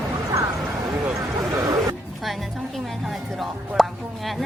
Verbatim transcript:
저희는 청킹맨션에 들어왔고 랑퐁유에는